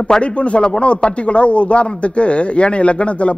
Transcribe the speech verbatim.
படிப்புன்னு சொல்ல போனா ஒரு பர்டிகுலர் ஒரு உதாரணத்துக்கு ஏனைய லக்னத்துல